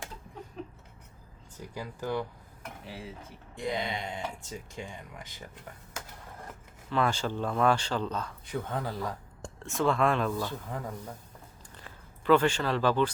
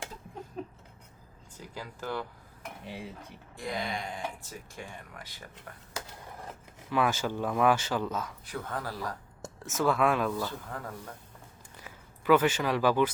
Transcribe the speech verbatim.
chicken তো এই chicken chicken মাশাআল্লাহ মাশাআল্লাহ মাশাআল্লাহ সুবহানাল্লাহ সুবহানাল্লাহ সুবহানাল্লাহ প্রফেশনাল বাবুর